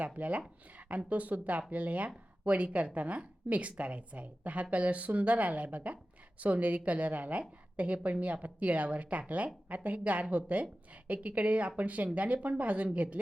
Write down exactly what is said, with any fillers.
आपल्याला, आणि तो सुद्धा आपल्याला या वडी करताना मिक्स करायचा आहे. तर हा कलर सुंदर आला आहे बघा, सोनेरी कलर आला आहे. तर हे पण मी आपण तिळावर टाकलं आहे. आता हे गार होतं आहे. एकीकडे आपण शेंगदाणे पण भाजून घेतले